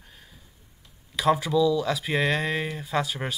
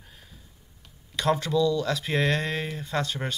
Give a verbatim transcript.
Comfortable S P A A, fast traverse